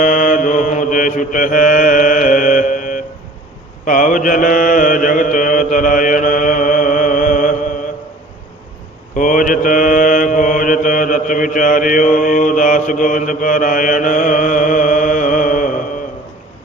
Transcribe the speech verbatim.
ਦੋਹੋਂ ਤੇ ਛੁਟ ਹੈ ਭਾਵ ਜਲ ਜਗਤ ਤਰਾਇਣ ਖੋਜਤ ਖੋਜਤ ਰਤ ਵਿਚਾਰਿਓ ਦਾਸ ਗੋਬਿੰਦ ਪਰਾਇਣ